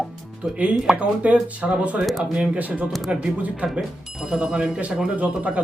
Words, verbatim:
তো এই অ্যাকাউন্টে সারা বছরে আপনি এম ক্যাশে যত টাকা ডিপোজিট থাকবে, অর্থাৎ আপনার এম ক্যাশ অ্যাকাউন্টে যত টাকা